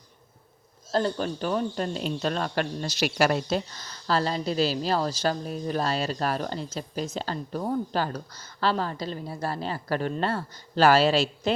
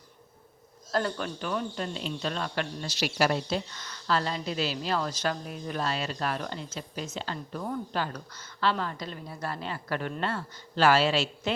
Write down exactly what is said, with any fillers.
అనుకుంటూ ఉంటుంది. ఇంతలో అక్కడున్న స్టిక్కర్ అయితే అలాంటిదేమీ అవసరం లేదు లాయర్ గారు అని చెప్పేసి అంటూ ఉంటాడు. ఆ మాటలు వినగానే అక్కడున్న లాయర్ అయితే